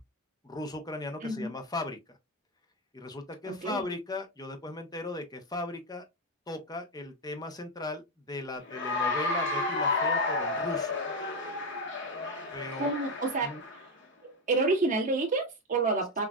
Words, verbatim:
ruso-ucraniano que uh-huh. se llama Fábrica. Y resulta que okay. Fábrica, yo después me entero de que Fábrica toca el tema central de la telenovela Betty la Fea, pero en ruso. Pero, o sea, ¿era original de ellas o lo adaptaron?